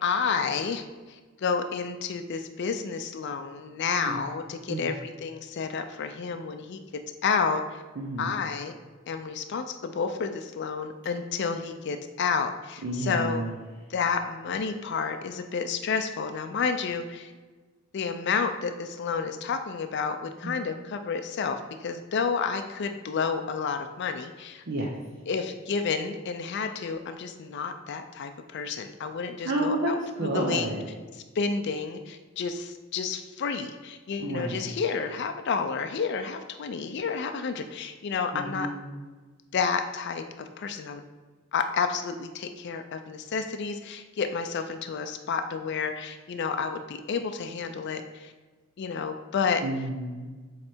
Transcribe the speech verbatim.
I go into this business loan now to get Mhm. everything set up for him when he gets out, Mhm. I am responsible for this loan until he gets out. So Yeah. that money part is a bit stressful. Now, mind you, the amount that this loan is talking about would kind of cover itself because though I could blow a lot of money, Yes. if given and had to, I'm just not that type of person. I wouldn't just go Oh, out that's frugally good. spending just just free. You know, just Right. here, have a dollar, here, have twenty, here, have a hundred. You know, I'm not Mhm. that type of person. I would a- absolutely take care of necessities, get myself into a spot to where, you know, I would be able to handle it, you know, but Mhm.